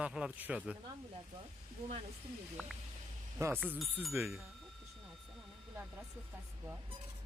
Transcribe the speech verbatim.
Narxlar düşədi. Mən bulardır. Bu mənim üstüm deyil. Ha, siz üstsüz deyil. Ha, bu kuşun açsam, bunlar biraz sıxtası var.